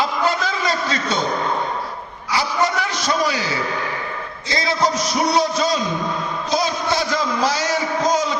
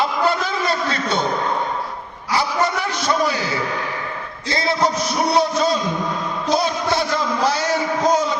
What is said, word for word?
আপনাদের নেতৃত্ব, আপনাদের সময়ে এইরকম ষোলো জন তোর তাজা মায়ের কোল